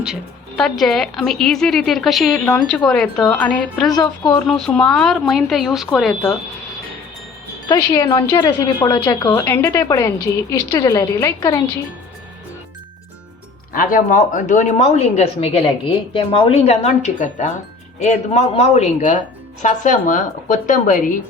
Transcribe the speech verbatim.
ತಜ್ಜೆ ಆಮೇಲೆ ಈಸಿ ರೀತಿ ಕಶಿ ಲಂಚ್ ಕೋರೇತ್ आणि प्रिजर्व कोरनु सुमार म्हयने ते यूज कोरेत तशी नॉनचे रेसिपी पळोवचेक एंडे ते पळयांची इश्ट जाल्यार लायक करांची आतां मौ दोनी मौलिंगस मी गेल्या की ते मौलिंगा नॉनची करता हे मौलिंग सासम कोथंबरी